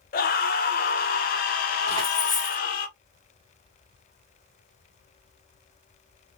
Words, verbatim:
(no speech)